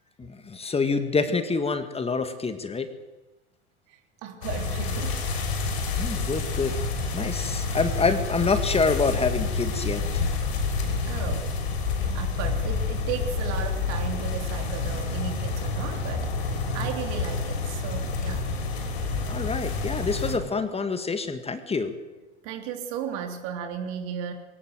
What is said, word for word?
So you definitely want a lot of kids, right? Of course. Good, good. Nice. I'm, I'm, I'm not sure about having kids yet. Oh, of course. It, it takes a lot of time to decide whether we need kids or not, but I really like it. So, yeah. All right. Yeah, this was a fun conversation. Thank you. Thank you so much for having me here.